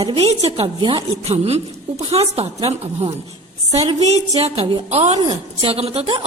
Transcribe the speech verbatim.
सर्वे च कव्या इत्थम उपहास पात्रम अभवन्। सर्वे च कवि, और च का मतलब